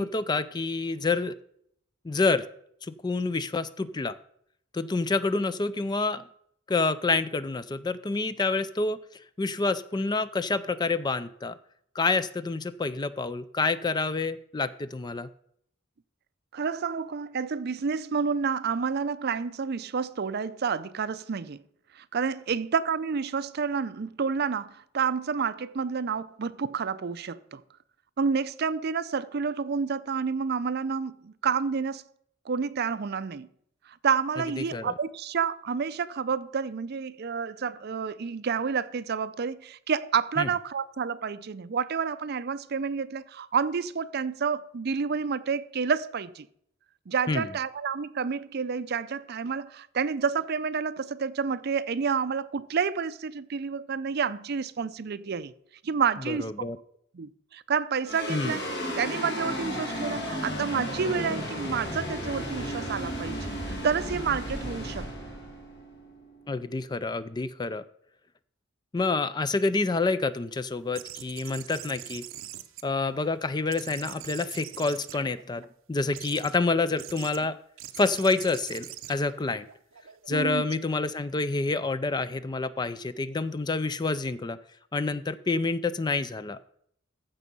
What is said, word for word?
होतो का, की जर जर चुकून विश्वास तुटला, तो तुमच्याकडून असो किंवा क क्लायंटकडून असो, तर तुम्ही त्यावेळेस तो विश्वास पुन्हा कशाप्रकारे बांधता? काय असतं तुमचं पहिलं पाऊल? काय करावे लागते तुम्हाला? खरं सांगू का? ॲज अ बिझनेस म्हणून ना, आम्हाला ना क्लायंटचा विश्वास तोडायचा अधिकारच नाहीये. कारण एकदा का आम्ही विश्वास ठेवला तोडला ना, तर आमचं मार्केटमधलं नाव भरपूर खराब होऊ शकतं. मग नेक्स्ट टाईम ते ना सर्क्युलेट होऊन जातं आणि मग आम्हाला ना काम देण्यास कोणी तयार होणार नाही. तर आम्हाला अगदी ही खरं. अपेक्षा हमेशा खबरदारी म्हणजे अ, जब अ, ही घ्यावी लागते जबाबदारी, की आपलं हं. नाव खराब झालं पाहिजे नाही. व्हॉटएव्हर आपण ॲडव्हान्स पेमेंट घेतलंय, ऑन दी स्पॉट त्यांचं डिलिव्हरी मटेरियल केलंच पाहिजे. ज्या-ज्या हं. टायमाला आम्ही कमिट केलंय, ज्या-ज्या टायमाला त्याने जसं पेमेंट आलं तसं त्याच्या मटेरियल यांनी आम्हाला कुठल्याही परिस्थितीत डिलिव्हर करणं ही आमची रिस्पॉन्सिबिलिटी आहे. ही माझी बरोबर. रिस्पॉन्सिबिलिटी. कारण पैसा घेतलाय, हं. त्याने माझ्यावरती विश्वास ठेवला. आता माझी वेळ आहे, की माझा त्याच्यावरती विश्वास आला पाहिजे. तरच हे मार्केट होऊ शकतं. अगदी खरं, अगदी खरं. मग असं कधी झालंय का तुमच्यासोबत, की म्हणतात ना, की अ, बघा काही वेळेस आहे ना, आपल्याला फेक कॉल्स पण येतात. जसं की आता मला जर तुम्हाला फसवायचं असेल ॲज अ क्लायंट, जर अ, हं, मी तुम्हाला सांगतोय, हे, हे ऑर्डर आहेत मला पाहिजेत. एकदम तुमचा विश्वास जिंकला आणि नंतर पेमेंटच नाही झाला.